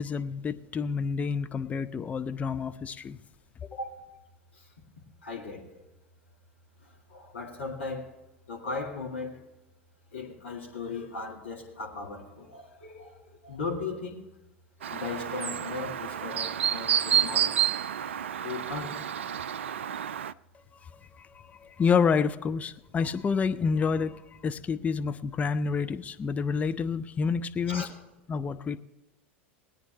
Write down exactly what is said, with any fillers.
Is a bit too mundane compared to all the drama of history. I get. But sometimes the quiet moment in a story are just a powerful. Don't you think the strong one is better and small to us? You're right, of course. I suppose I enjoy the escapism of grand narratives, but the relatable human experience are what really.